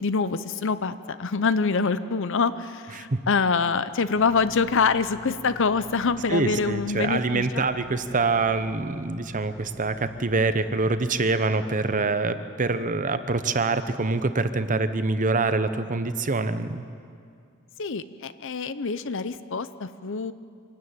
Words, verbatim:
Di nuovo se sono pazza mandami da qualcuno, uhm, ceh provavo a giocare su questa cosa per Sì, avere sì, un cioè beneficio. alimentavi questa mhmm, diciamo questa cattiveria che loro dicevano per per approcciarti, comunque per tentare di migliorare la tua condizione. Sì, e e invece la risposta fu